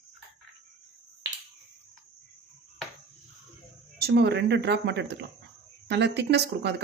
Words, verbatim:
சும்மா ஒரு ரெண்டு ட்ராப் மட்டும் எடுத்துக்கலாம். நல்லா திக்னஸ் கொடுக்கும். அதுக்கு